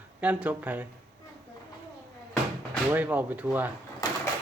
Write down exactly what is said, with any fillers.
งานจบไผโอ้ยเว้าไปทั่ว